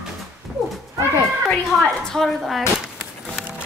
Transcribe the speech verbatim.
Ooh, okay, pretty hot. It's hotter than I